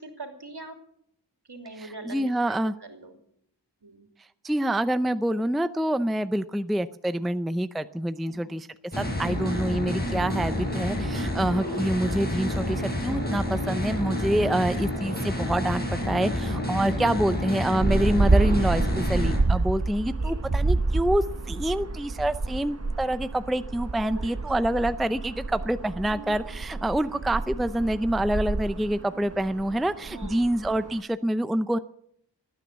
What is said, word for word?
फ़िर करती हैं आप कि नहीं मुझे अलग जी हाँ, अ एक्सपेरिमेंट कर लूँ? हुँ। जी हाँ, अगर मैं बोलूँ ना तो मैं बिल्कुल भी एक्सपेरिमेंट नहीं करती हूँ जीन्स और टी-शर्ट के साथ। आई डोंट नो ये मेरी क्या हैबिट है अ, कि ये मुझे जीन्स और टी-शर्ट क्यों इतना पसंद है। मुझे अ, इस चीज़ से बहुत डाँट पड़ता है और क्या बोलते हैं अ, मेरी मदर इन लॉ स्पेशली अ, बोलती हैं कि तू पता नहीं क्यों सेम टी-शर्ट, सेम तरह के कपड़े क्यों पहनती है? तू अलग-अलग तरीके के कपड़े पहना कर। अ, उनको काफ़ी पसंद है कि मैं अलग-अलग तरीके के कपड़े पहनूँ, है ना? हुँ, जीन्स और टी-शर्ट में भी उनको